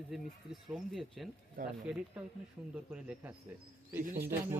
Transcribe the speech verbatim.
যে মিস্ত্রি শ্রম দিয়েছেন তার ক্রেডিটটাও এখানে সুন্দর করে লেখা আছে। এই জিনিসটা আমি